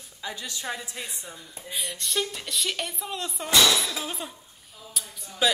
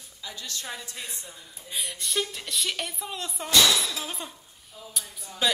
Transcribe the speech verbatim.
I just tried to taste some. And she she ate some of the sauce, and I was like, oh my god. But